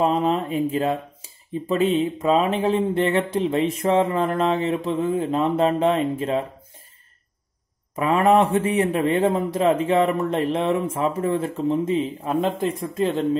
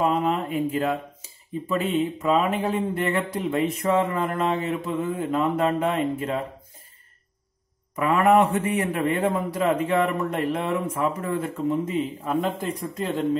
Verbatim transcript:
பானா என்கிறார். இப்படி பிராணிகளின் தேகத்தில் வைஸ்வானரனாக இருப்பது நான் தாண்டா என்கிறார். பிராணாகுதி என்ற வேத மந்திர அதிகாரமுள்ள எல்லாரும் சாப்பிடுவதற்கு முந்தி அன்னத்தை சுற்றி அதன்